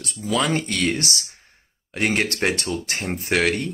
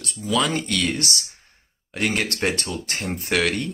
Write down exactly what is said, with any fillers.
One is I didn't get to bed till ten thirty.